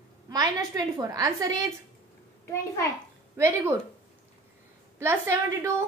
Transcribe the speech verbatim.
minus twenty-four. Answer is twenty-five. Very good. Plus seventy-two